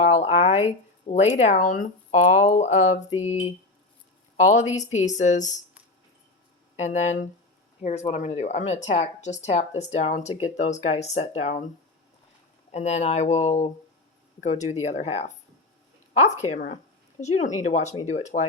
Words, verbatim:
while I lay down all of the all of these pieces, and then here's what I'm going to do. I'm going to tack just tap this down to get those guys set down, and then I will go do the other half off camera because you don't need to watch me do it twice.